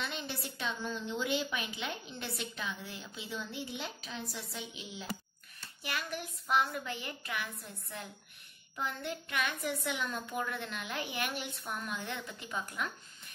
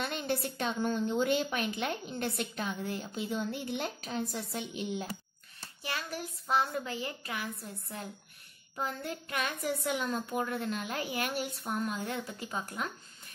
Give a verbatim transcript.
ஆனால் இன்டர்செக்ட் ஆகணும், இங்கே ஒரே பாயிண்டில் இன்டர்செக்ட் ஆகுது. அப்போ இது வந்து இதில் டிரான்ஸ்வெர்சல் இல்லை. ஆங்கிள்ஸ் ஃபார்ம்டு பை எ டிரான்ஸ்வெர்சல். இப்போ வந்து டிரான்ஸ்வெர்சல் நம்ம போடுறதுனால ஆங்கிள்ஸ் ஃபார்ம் ஆகுது, அதை பற்றி பார்க்கலாம்.